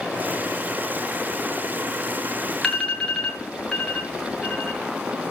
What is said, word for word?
(no speech)